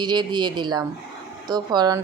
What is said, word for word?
জিরে দিয়ে দিলাম। তো ফোড়ন